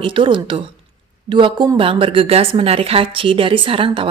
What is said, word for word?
itu runtuh. Dua kumbang bergegas menarik Hachi dari sarang tawon